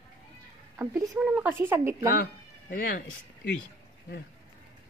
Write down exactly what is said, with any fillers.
Ang bilis mo naman kasi, saglit lang. Ah, ayan. Uy.